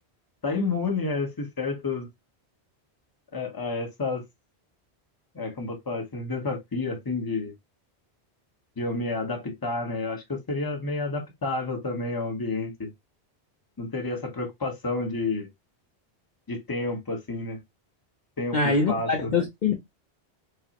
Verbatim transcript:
tá imune a esses certos, a, a essas, é, como posso falar, esses desafios, assim, de, de eu me adaptar, né? Eu acho que eu seria meio adaptável também ao ambiente, não teria essa preocupação de, de tempo, assim, né? Tempo, Aí não vale. espaço. Então,